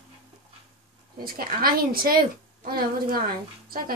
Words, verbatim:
Let's get iron too. Oh no, I've already got iron. It's okay.